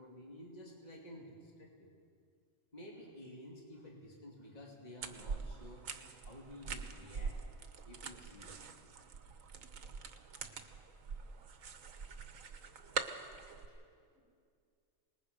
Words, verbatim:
Alien just like an distracted. Maybe aliens keep a distance because they are not sure how we will react if we see them.